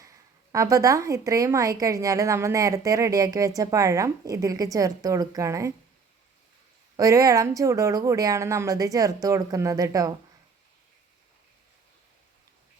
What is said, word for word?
അപ്പോൾ ദാ ഇത്രയും ആയിക്കഴിഞ്ഞാൽ നമ്മൾ നേരത്തെ റെഡിയാക്കി വെച്ച പഴം ഇതിലേക്ക് ചേർത്ത് കൊടുക്കുകയാണ്. ഒരു ഇളം ചൂടോട് കൂടിയാണ് നമ്മളിത് ചേർത്ത് കൊടുക്കുന്നത് കേട്ടോ.